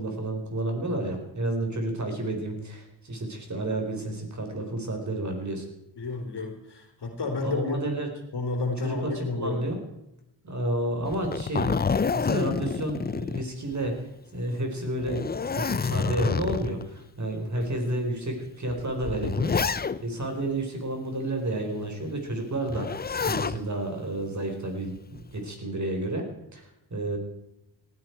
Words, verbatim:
falan kullanamıyorlar ya. En azından çocuğu takip edeyim. İşte çıkışta arayabilsin, sim kartlı akıllı saatleri var biliyorsun. Biliyorum biliyorum. Hatta ben de O bugün modeller onlardan bir tane çocuklar için almayı kullanılıyor. planlıyorum. Ee, ama şey, mesela radyasyon riskiyle e, hepsi böyle sade değerli olmuyor. Yani herkes de yüksek fiyatlar da verebiliyor. E, sade değeri yüksek olan modeller de yaygınlaşıyor ve çocuklar da daha e, zayıf tabii yetişkin bireye göre. E,